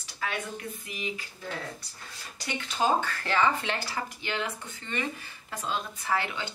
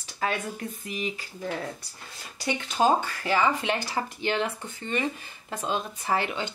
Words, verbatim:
Also gesegnet. TikTok, ja, vielleicht habt ihr das Gefühl, dass eure Zeit euch